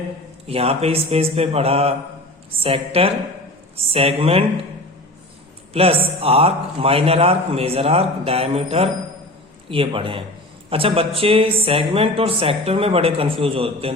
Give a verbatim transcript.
यहाँ पे स्पेस पे पढ़ा sector, segment plus arc, minor arc, major arc, diameter, ये पढ़े हैं। अच्छा बच्चे सेगमेंट और सेक्टर में बड़े कंफ्यूज होते हैं।